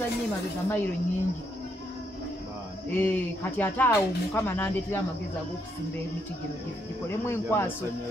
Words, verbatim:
Banye mabega mayiro nyingi. Eh kati ata awo mukama nandetera amagezi ago kusimba emiti gino gikolemu enkwaso.